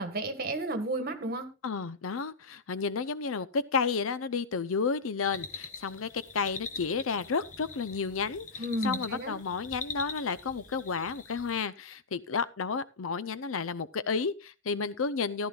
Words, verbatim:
Và vẽ vẽ rất là vui mắt, đúng không? Ờ, đó, ờ, nhìn nó giống như là một cái cây vậy đó, nó đi từ dưới đi lên, xong cái cái cây nó chĩa ra rất rất là nhiều nhánh, Ừm, xong rồi hay bắt đầu đó. mỗi nhánh đó nó lại có một cái quả, một cái hoa, thì đó đó, mỗi nhánh nó lại là một cái ý, thì mình cứ nhìn vô